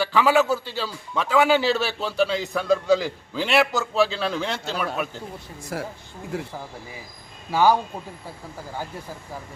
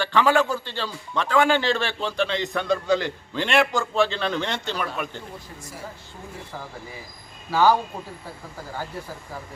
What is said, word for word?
ಕಮಲ ಗುರುತಿಗೆ ಮತವನ್ನೇ ನೀಡಬೇಕು ಅಂತ ಈ ಸಂದರ್ಭದಲ್ಲಿ ವಿನಯಪೂರ್ವಕವಾಗಿ ನಾನು ವಿನಂತಿ ಮಾಡ್ಕೊಳ್ತೀನಿ. ಸರ್, ಇದ್ರ ಸಾಧನೆ ನಾವು ಕೊಟ್ಟಿರ್ತಕ್ಕಂಥ ರಾಜ್ಯ ಸರ್ಕಾರದ